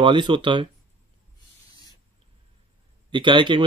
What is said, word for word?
चौवालीस होता है। इकाई के